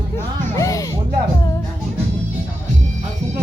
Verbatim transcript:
না না বললে আর